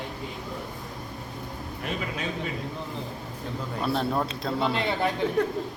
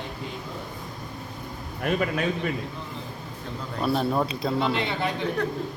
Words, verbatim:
ఉన్న నోట్ల కింద